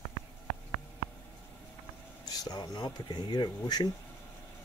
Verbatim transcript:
Starting up, I can hear it whooshing.